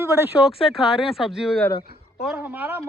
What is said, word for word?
बड़े शौक से खा रहे हैं सब्जी वगैरह। और हमारा